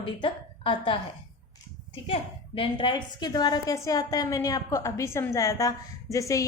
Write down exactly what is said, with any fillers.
Body तक आता है। ठीक है, डेंड्राइट्स के द्वारा कैसे आता है मैंने आपको अभी समझाया था। जैसे